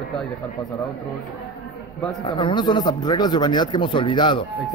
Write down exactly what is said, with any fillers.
y dejar pasar a otros. Básicamente, algunos son las reglas de urbanidad que hemos olvidado.